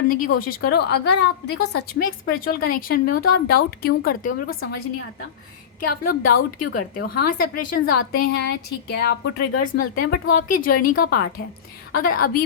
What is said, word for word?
करने की कोशिश करो। अगर आप देखो सच में एक स्पिरिचुअल कनेक्शन में हो तो आप डाउट क्यों करते हो, मेरे को समझ नहीं आता कि आप लोग डाउट क्यों करते हो। हाँ सेपरेशंस आते हैं, ठीक है, आपको ट्रिगर्स मिलते हैं, बट वो आपकी जर्नी का पार्ट है। अगर अभी